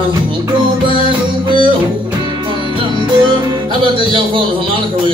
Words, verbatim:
Go back, go back, go back. How about the young folks from Monaco?